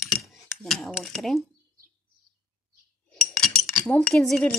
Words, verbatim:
هنا اول كريم. ممكن تزيدوا